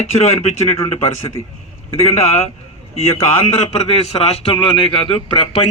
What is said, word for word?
ఆశ్చర్యం అనిపించినటువంటి పరిస్థితి. ఎందుకంటే ఈ యొక్క ఆంధ్రప్రదేశ్ రాష్ట్రంలోనే కాదు, ప్రపంచ